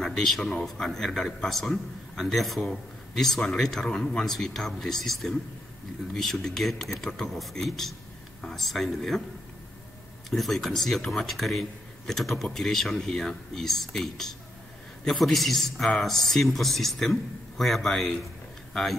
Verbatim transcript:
addition of an elderly person, and therefore this one later on, once we tab the system, we should get a total of eight uh, assigned there. Therefore you can see automatically the total population here is eight. Therefore this is a simple system whereby uh,